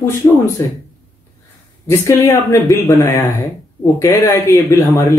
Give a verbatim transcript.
पूछ लो उनसे। जिसके लिए आपने बिल बनाया है वो कह रहा है कि ये बिल हमारे लिए